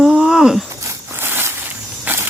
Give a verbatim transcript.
น้อง